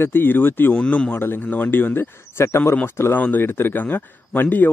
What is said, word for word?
இருபத்தி ஒன்று மாடலுங்க. இந்த வண்டி வந்து செப்டம்பர் மாசத்துல தான் வந்து எடுத்திருக்காங்க. வண்டி